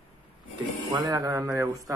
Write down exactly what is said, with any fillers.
¿Cuál era la que más me había gustado?